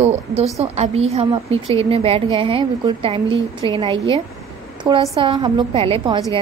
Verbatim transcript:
तो दोस्तों अभी हम अपनी ट्रेन में बैठ गए हैं, बिल्कुल टाइमली ट्रेन आई है। थोड़ा सा हम लोग पहले पहुंच गए